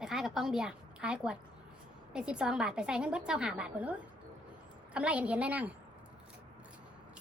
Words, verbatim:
ไปขายกับป้องเบียร์ขายขวดเป็นสิบสองบาทไปใส่เงินเบิดเจ้าห้าบาทคนนู้นกำไรเห็นเห็นเลยนั่ง